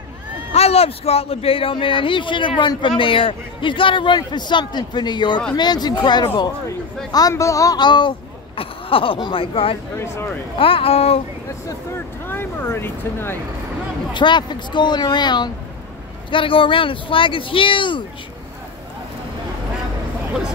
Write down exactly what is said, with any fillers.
I love Scott LoBaido, man. He should have run for mayor. He's got to run for something for New York. The man's incredible. I'm. Uh oh. Oh my God. Very sorry. Uh oh. That's the third time already tonight. The traffic's going around. It's got to go around. This flag is huge.